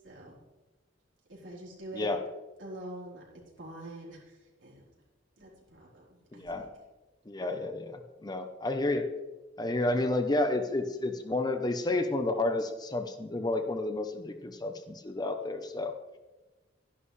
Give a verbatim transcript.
So if I just do it yeah. alone, it's fine. And that's a problem. I yeah. think. Yeah, yeah, yeah. No, I hear you. I hear. I mean, like, yeah, it's it's it's one of. They say it's one of the hardest substances, well, like one of the most addictive substances out there. So,